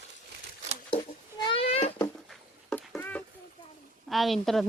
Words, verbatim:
આવીને તરત